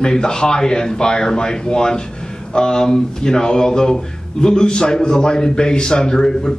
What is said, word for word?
maybe the high-end buyer might want. Um, you know, although Lucite with a lighted base under it would